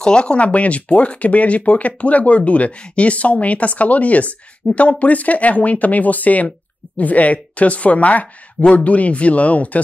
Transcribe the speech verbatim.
colocam na banha de porco, que banha de porco é pura gordura, e isso aumenta as calorias. Então, por isso que é ruim também você é, transformar gordura em vilão,